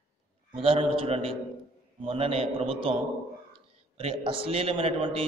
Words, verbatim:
ఉదాహరణకు చూడండి, మొన్ననే ప్రభుత్వం మరి అశ్లీలమైనటువంటి